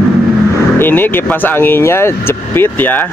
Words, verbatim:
Ini kipas anginnya jepit ya.